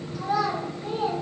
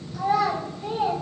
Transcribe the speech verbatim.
Hello,